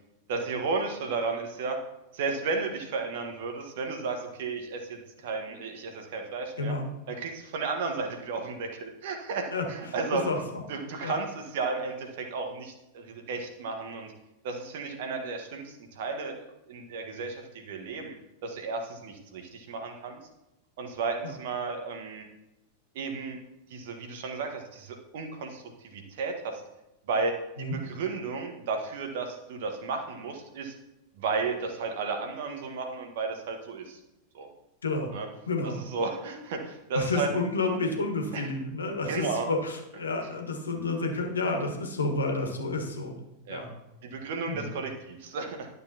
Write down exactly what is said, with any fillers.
Das Ironische daran ist ja, selbst wenn du dich verändern würdest, wenn du sagst, okay, ich esse jetzt kein, ich esse jetzt kein Fleisch mehr, genau. dann kriegst du von der anderen Seite wieder auf den Deckel. Ja, also du, du kannst es ja im Endeffekt auch nicht recht machen und das ist, finde ich, einer der schlimmsten Teile in der Gesellschaft, die wir leben, dass du erstens nichts richtig machen kannst und zweitens mal ähm, eben diese, wie du schon gesagt hast, diese Unkonstruktivität hast, weil die Begründung dafür, dass du das machen musst, ist, weil das halt alle anderen so machen und weil das halt so ist. So. Genau. Ne? genau. Das ist so. Das, das ist, halt unglaublich unbefriedigend. Ne? Das genau. ist so, ja, das, das, ja, das ist so, weil das so ist. So. Ja. Die Begründung des Kollektivs.